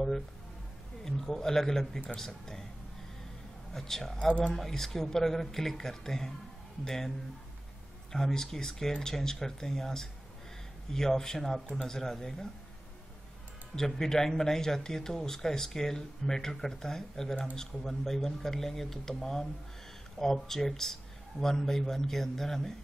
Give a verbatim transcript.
और इनको अलग अलग भी कर सकते हैं। अच्छा, अब हम इसके ऊपर अगर क्लिक करते हैं देन हम इसकी स्केल चेंज करते हैं। यहाँ से ये ऑप्शन आपको नज़र आ जाएगा। जब भी ड्राइंग बनाई जाती है तो उसका स्केल मैटर करता है। अगर हम इसको वन बाई वन कर लेंगे तो तमाम ऑब्जेक्ट्स वन बाई वन के अंदर हमें